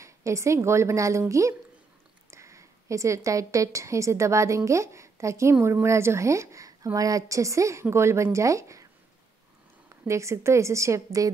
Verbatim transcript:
ऐसे गोल बना लूँगी। ऐसे टाइट टाइट ऐसे दबा देंगे ताकि मुरमुरा जो है हमारा अच्छे से गोल बन जाए। देख सकते हो ऐसे शेप दे